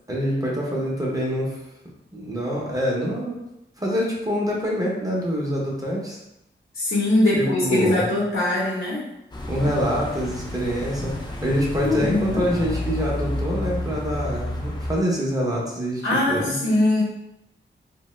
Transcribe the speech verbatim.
A gente pode estar fazendo também no, não, é, no, fazer tipo um depoimento, né, dos adotantes, Sim, depois que eles tipo adotarem, né? um relato, essa experiência. A gente pode até encontrar gente que já adotou, né, para dar, fazer esses relatos e tipo, Ah, sim.